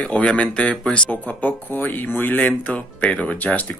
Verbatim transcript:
Obviamente pues poco a poco y muy lento, pero ya estoy